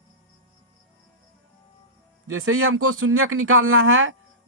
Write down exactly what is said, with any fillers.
जैसे ही हमको शून्यक निकालना है